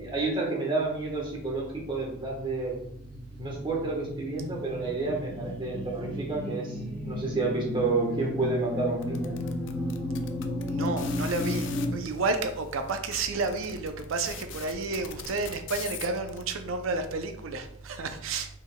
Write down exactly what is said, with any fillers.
Ayuda que me daba miedo psicológico en plan de, no es fuerte lo que estoy viendo, pero la idea me parece terrorífica, que es, no sé si has visto ¿Quién puede matar a un niño? No, no la vi. Igual, que, o capaz que sí la vi, lo que pasa es que por ahí ustedes en España le cambian mucho el nombre a las películas.